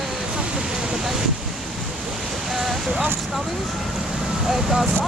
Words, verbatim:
zachwyt, afstammen,